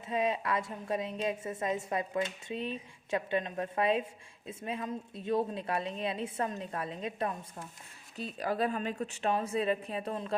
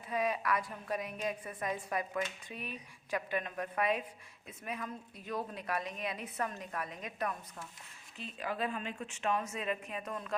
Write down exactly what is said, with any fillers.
है। आज हम करेंगे exercise five point three chapter number five. इसमें हम योग निकालेंगे यानी सम निकालेंगे टर्म्स का, कि अगर हमें कुछ टर्म्स दे रखे हैं तो उनका